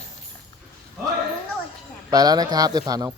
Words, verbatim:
ไปแล้วนะครับเดี๋ยวพาน้อง